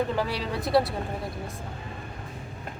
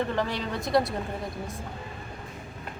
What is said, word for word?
এগুলো আমি এইভাবে চিকন চিকন করে কেটে নিচ্ছি।